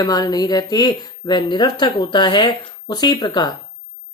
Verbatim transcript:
मान नहीं रहती वह निरर्थक होता है। उसी प्रकार